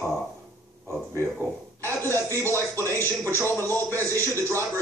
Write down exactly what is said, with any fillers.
top of the vehicle. After that feeble explanation, Patrolman Lopez issued the driver